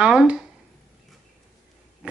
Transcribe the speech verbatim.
Come